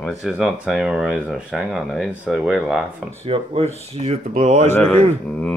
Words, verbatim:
Which is not Team Rise or Shanghai, so we're laughing. She's, got, well, she's at the Blue Eyes again.